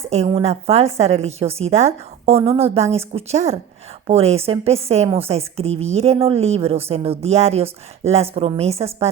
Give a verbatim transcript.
en una falsa religiosidad o no nos van a escuchar. Por eso empecemos a escribir en los libros, en los diarios, las promesas para